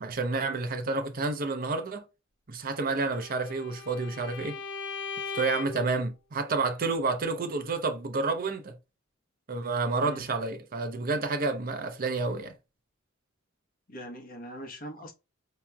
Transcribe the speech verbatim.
عشان نعمل الحاجات. انا كنت هنزل النهارده بس حاتم قال لي انا مش عارف ايه ومش فاضي ومش عارف ايه. قلت له يا عم تمام، حتى بعت له بعت له كود قلت له طب جربه انت. ما ما ردش عليا، فدي بجد حاجه قفلاني قوي يعني. يعني يعني انا مش فاهم اصلا.